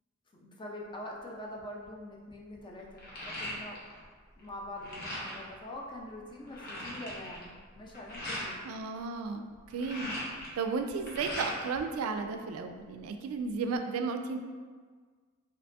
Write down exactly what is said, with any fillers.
فبيبقى وقت الغدا برضه من اتنين لتلاتة كلنا مع بعض بنتغدى. فهو كان روتين بس روتين جماعي مش عليه كله. اه اوكي. طب وانتي ازاي تأقلمتي على ده في الأول؟ يعني أكيد انت زي ما زي ما قلتي